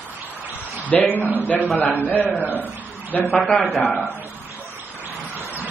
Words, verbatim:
දැන් දැන් බලන්න දැන් පටාචාරා